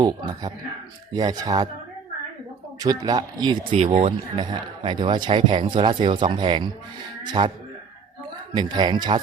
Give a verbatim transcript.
ลูกนะครับแยกชาร์จชุดละยี่สิบสี่โวลต์นะฮะหมายถึงว่าใช้แผงโซลาร์เซลล์สองแผงชาร์จหนึ่งแผงชาร์จ